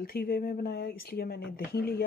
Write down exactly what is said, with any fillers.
healthy वे में बनाया, इसलिए मैंने दही लिया